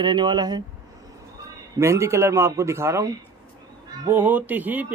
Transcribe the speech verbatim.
रहने वाला है। मेहंदी कलर मैं आपको दिखा रहा हूँ, बहुत ही